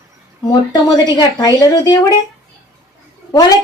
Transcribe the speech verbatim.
మొట్టమొదటిగా టైలరు దేవుడే, వాళ్ళకి